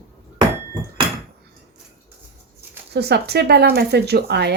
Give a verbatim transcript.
सो so, सबसे पहला message जो आया